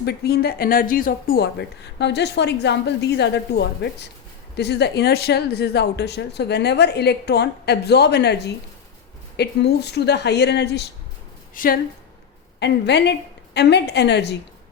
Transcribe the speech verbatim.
between the energies of two orbits. Now just for example, these are the two orbits. This is the inner shell, this is the outer shell. So whenever electron absorb energy, it moves to the higher energy sh shell, and when it emit energy,